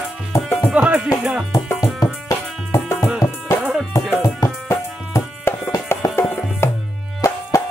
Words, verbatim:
वाह जीजा